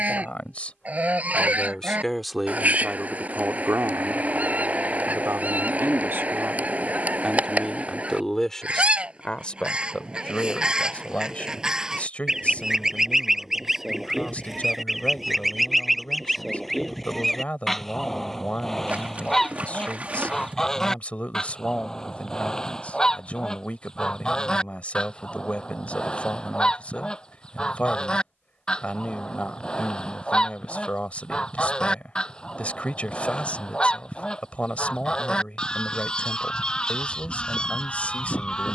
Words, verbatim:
lines, although scarcely entitled to be called grand, had about an indescribable, and to me a delicious, aspect of dreary desolation. The streets seemed innumerable, they crossed each other irregularly in all directions, but were rather long, winding the streets, absolutely swarmed with inhabitants. I joined the weaker party, armed myself with the weapons of a fallen officer, and further, I knew not whom, with the nervous ferocity of despair. This creature fastened itself upon a small artery in the right temple, noiseless and unceasing